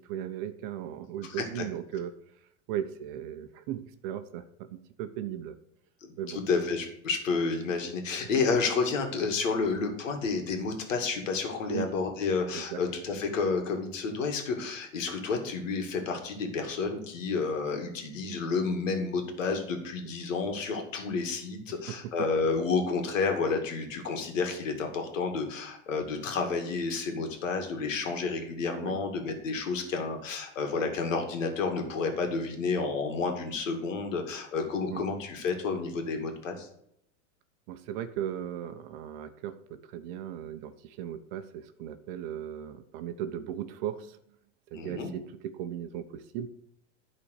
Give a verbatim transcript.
citoyen américain en aux États-Unis, donc heu, ouais, c'est une expérience un un petit peu pénible, mais Tout bon. à fait, je je peux imaginer et heu, je reviens t sur le le point des des mots de passe, je suis pas sûr qu'on l'ait Oui, abordé, heu heu, exact. tout à fait co comme il se doit. Est-ce que est-ce que toi tu es fais partie des personnes qui, heu, utilisent le même mot de passe depuis dix ans sur tous les sites? Heu, ou au contraire, voilà, tu tu considères qu'il est important de, heu, de travailler ces mots de passe, de les changer Oui. régulièrement, de mettre des choses qu'un, heu, voilà, qu'un ordinateur ne pourrait pas deviner en moins d'une seconde? Heu, com Mmh. comment tu fais toi au niveau des mots de passe? Bon, c'est vrai qu'un hacker peut très bien, heu, identifier un mot de passe et ce qu'on appelle, heu, par méthode de brute force, c'est-à-dire Mmh essayer mh. toutes les combinaisons possibles.